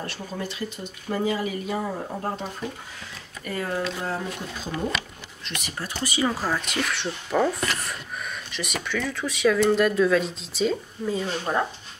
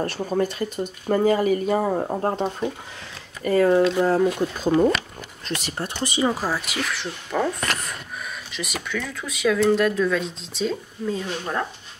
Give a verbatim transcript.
Je vous remettrai de toute manière les liens en barre d'infos. Et euh, bah, mon code promo, je sais pas trop s'il est encore actif, je pense. Je sais plus du tout s'il y avait une date de validité, mais euh, voilà.